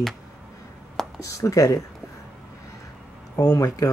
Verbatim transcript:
Just look at it. Oh my god.